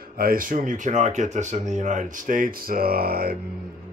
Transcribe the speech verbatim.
I assume you cannot get this in the United States. Uh,